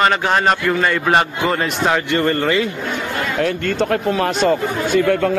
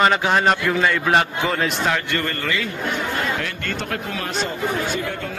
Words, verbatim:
Naghahanap yung na-vlog ko na Star Jewelry. Ayun, dito kayo pumasok. Sa iba-ibang